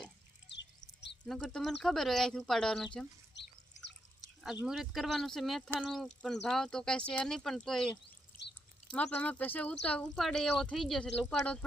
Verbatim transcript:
નકર તો મને ખબર હોય અહીંથી ઉપાડવાનું છે આજ મુહૂર્ત કરવાનું છે મેથાનું પણ ભાવ તો કાંઈ છે નહીં પણ તોય માપે માપે છે ઉતા ઉપાડે એવો થઈ ગયો છે એટલે ઉપાડો